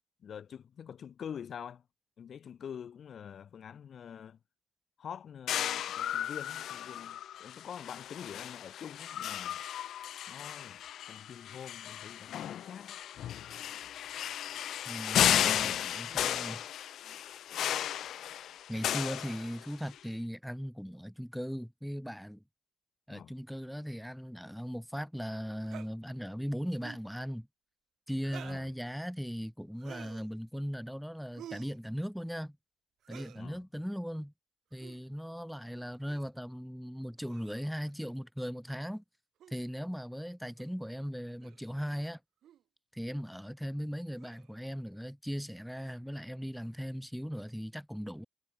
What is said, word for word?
Giờ chung thế còn chung cư thì sao anh? Em thấy chung cư cũng là phương án ờ, hot ờ, cho sinh viên ấy, sinh viên em có có một bạn tính gì anh ở chung ấy, nhưng mà nó trong Vinhome em thấy nó hơi chát. Ừ, ngày xưa thì thú thật thì anh cũng ở chung cư với bạn. Ở Ờ, chung cư đó thì anh ở một phát là anh ở với bốn người bạn của anh, chia ra giá thì cũng là bình quân là đâu đó là cả điện cả nước luôn nha, cả điện cả ờ, nước tính luôn, thì nó lại là rơi vào tầm một triệu rưỡi hai triệu một người một tháng. Thì nếu mà với tài chính của em về một triệu hai á, thì em ở thêm với mấy người bạn của em nữa, chia sẻ ra với lại em đi làm thêm xíu nữa thì chắc cũng đủ.